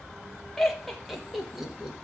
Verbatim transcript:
(no speech)